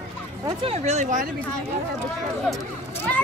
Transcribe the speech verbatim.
That's what I really wanted because I have this.